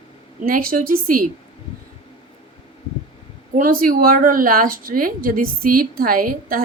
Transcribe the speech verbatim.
next होची सी कौन सी word last रे जदि सीप थाए